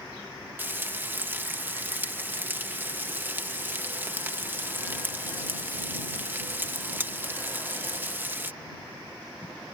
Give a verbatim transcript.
(no speech)